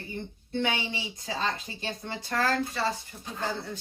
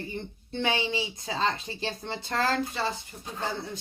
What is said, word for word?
You may need to actually give them a turn just to prevent them